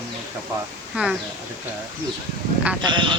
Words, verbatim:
ಕಫ ಅದಕ್ಕೆ ಯೂಸ್ ಆ ಥರ